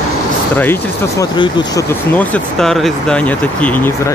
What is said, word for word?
Строительство, смотрю, идут, что-то сносят старые здания такие, невзрачные.